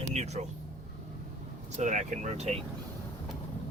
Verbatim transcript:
in neutral so that I can rotate.